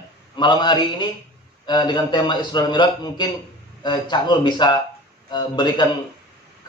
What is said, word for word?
malam hari ini uh, dengan tema Isra dan Mi'raj, mungkin uh, Cak Nur bisa uh, berikan